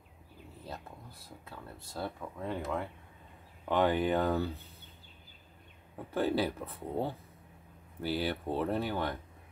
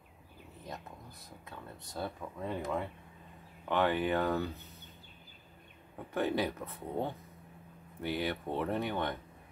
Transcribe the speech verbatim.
Minneapolis. I can't even say it properly anyway. I, um, I've been there before. The airport anyway.